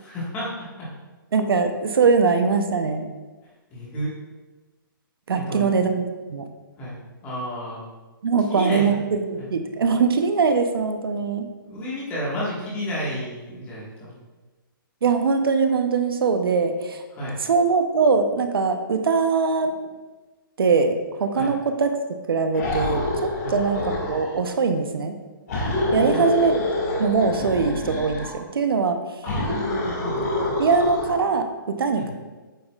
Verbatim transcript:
なんか、そういうのありましたね。楽器の値段も。この子あれ持ってるし、とか、もう切りないです、本当に。いや、本当に本当にそうで、そう思うと、なんか歌って他の子たちと比べて、ちょっとなんかこう遅いんですね。やり始めるのも遅い人が多いんですよ。っていうのは、ピアノから歌に